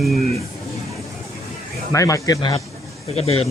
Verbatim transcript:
ไนท์มาร์เก็ตนะครับแล้วก็เดิน